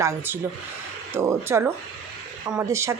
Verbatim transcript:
টাঙছিল। তো চলো আমাদের সাথে